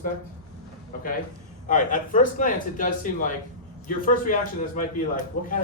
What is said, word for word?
suspect? Okay? All right, at first glance, it does seem like your first reaction to this might be like, what kind of